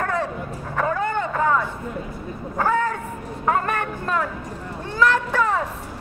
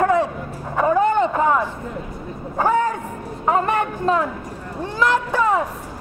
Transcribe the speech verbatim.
For all of us. First Amendment matters.